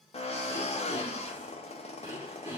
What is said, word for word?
(no speech)